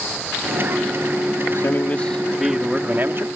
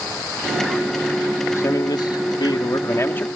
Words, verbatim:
Filming this to be even work of an amateur.